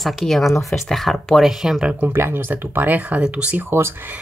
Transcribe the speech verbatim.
aquí llegando a festejar, por ejemplo, el cumpleaños de tu pareja, de tus hijos,